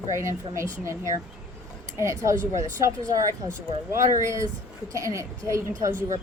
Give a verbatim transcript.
great information in here. And it tells you where the shelters are. It tells you where water is. And it even tells you where